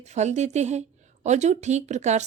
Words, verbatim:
फल देते हैं और जो ठीक प्रकार